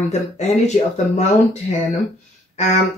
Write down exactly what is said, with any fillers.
the energy of the mountain. Um,